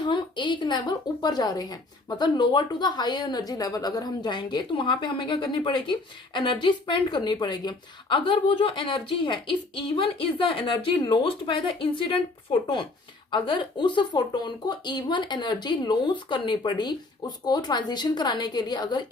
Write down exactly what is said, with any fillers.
हम एक लेवल ऊपर जा रहे हैं, मतलब lower to the higher energy level अगर हम जाएंगे तो वहां पे हमें क्या करनी पड़ेगी, एनर्जी स्पेंड करनी पड़ेगी। अगर वो जो एनर्जी है, if even is the energy lost by the incident photon, अगर उस फोटोन को इवन एनर्जी लॉस करनी पड़ी उसको ट्रांजिशन कराने के लिए, अगर